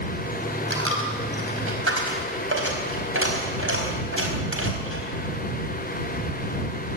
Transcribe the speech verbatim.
(no speech)